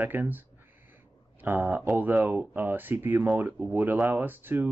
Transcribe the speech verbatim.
seconds. Uh, although uh, C P U mode would allow us to